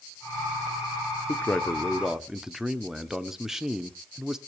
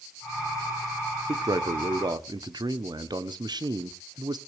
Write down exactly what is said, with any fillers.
The driver rode off into dreamland on his machine and was